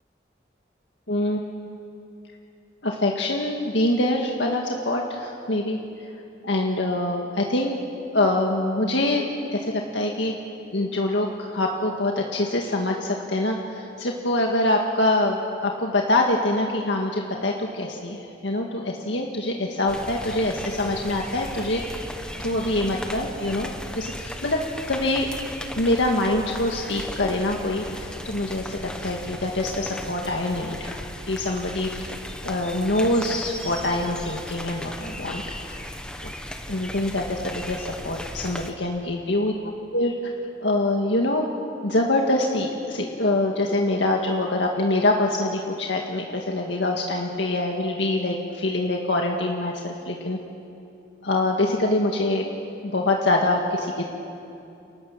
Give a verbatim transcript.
Affection being there but not support, maybe. And I think मुझे ऐसे लगता है कि जो लोग आपको बहुत अच्छे से समझ सकते हैं ना, सिर्फ वो अगर आपका आपको बता देते हैं ना कि हाँ मुझे पता है तू कैसी है, यू नो तू ऐसी है, तुझे ऐसा होता है, तुझे ऐसे समझ में आता है, तुझे तू अभी ये मत कर, यू नो दिस, मतलब तभी मेरा माइंड को स्पीक करे ना कोई, तो मुझे ऐसे लगता है कि that is the support I need, कि somebody uh, knows what I am thinking and what I want. And I think that is the biggest support somebody can give you. फिर uh, you know ज़बरदस्ती से uh, जैसे मेरा जो, अगर आपने मेरा पर्सनली पूछा है तो मेरे को ऐसा लगेगा उस टाइम पे I will be like feeling like quarantine my self, लेकिन बेसिकली मुझे बहुत ज़्यादा किसी के